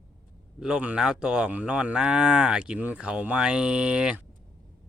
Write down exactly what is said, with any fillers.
ล่มหนาวตองนอนหน้ากินข้าวใหม่